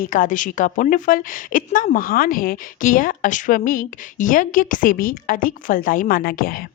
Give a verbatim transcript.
एकादशी का पुण्यफल इतना महान है कि यह अश्वमेध यज्ञ से भी अधिक फलदायी माना गया है।